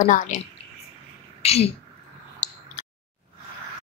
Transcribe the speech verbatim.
बना लें।